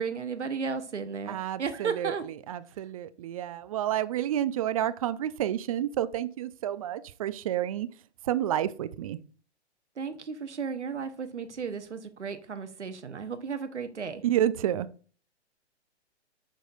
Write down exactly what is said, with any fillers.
bring anybody else in there. Absolutely, absolutely. Yeah. Well, I really enjoyed our conversation. So thank you so much for sharing some life with me. Thank you for sharing your life with me too. This was a great conversation. I hope you have a great day. You too.